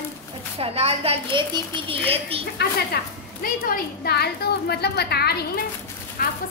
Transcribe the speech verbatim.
अच्छा लाल दाल ये थी, पीली ये थी। अच्छा अच्छा नहीं थोड़ी दाल तो मतलब बता रही हूँ मैं आपको।